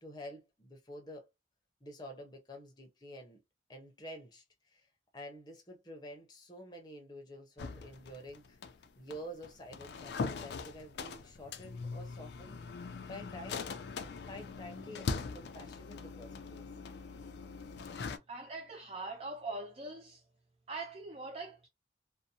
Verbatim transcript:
to help before the disorder becomes deeply en- entrenched. And this could prevent so many individuals from enduring years of silent suffering that could have been shortened or softened by time, by kindly and compassion in the first place. And at the heart of all this, I think what I